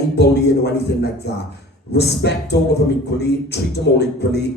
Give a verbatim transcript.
I bullying or anything like that. Respect all of them equally, treat them all equally.